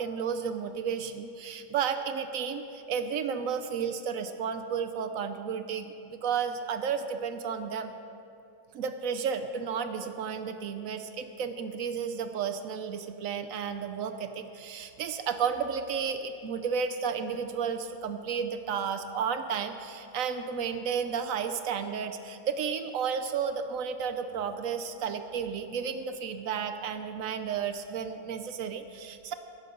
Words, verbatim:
can lose the motivation. But in a team, every member feels the responsible for contributing because others depends on them. The pressure to not disappoint the teammates, it can increases the personal discipline and the work ethic. This accountability, it motivates the individuals to complete the task on time and to maintain the high standards. The team also the monitor the progress collectively, giving the feedback and reminders when necessary.